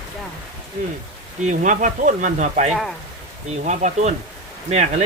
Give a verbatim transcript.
จ้าอืมตีหัวพ่อทุ่นมันต่อไปตีหัวพ่อทุ่นแม่ก็เลย